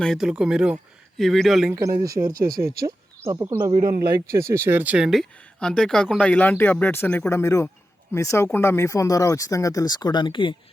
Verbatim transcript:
స్నేహితులకు మీరు ఈ వీడియో లింక్ అనేది షేర్ చేసేయచ్చు. తప్పకుండా వీడియోని లైక్ చేసి షేర్ చేయండి. అంతేకాకుండా ఇలాంటి అప్డేట్స్ అన్నీ కూడా మీరు మిస్ అవ్వకుండా మీ ఫోన్ ద్వారా ఉచితంగా తెలుసుకోవడానికి